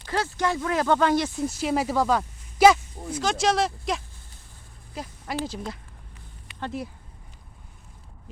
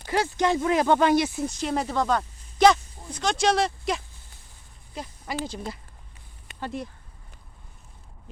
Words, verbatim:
Kız gel buraya, baban yesin, hiç yemedi baban. Gel İskoçyalı gel. Gel anneciğim gel. Hadi ye.